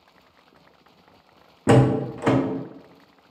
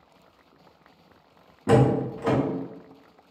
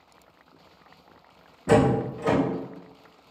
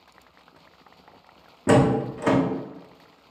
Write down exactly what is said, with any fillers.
(no speech)